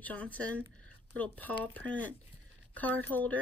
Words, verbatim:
Johnson little paw print card holder.